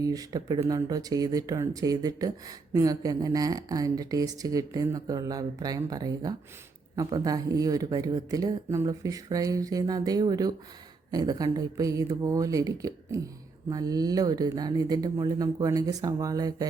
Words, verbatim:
ഇഷ്ടപ്പെടുന്നുണ്ടോ, ചെയ്തിട്ടോ ചെയ്തിട്ട് നിങ്ങൾക്ക് എങ്ങനെ അതിൻ്റെ ടേസ്റ്റ് കിട്ടുമെന്നൊക്കെ ഉള്ള അഭിപ്രായം പറയുക. അപ്പോൾ ദാ ഈ ഒരു പരുവത്തിൽ നമ്മൾ ഫിഷ് ഫ്രൈ ചെയ്യുന്ന അതേ ഒരു ഇത് കണ്ടോ, ഇപ്പോൾ ഇതുപോലെ ഇരിക്കും. നല്ല ഒരു ഇതാണ്. ഇതിൻ്റെ മുകളിൽ നമുക്ക് വേണമെങ്കിൽ സവാളയൊക്കെ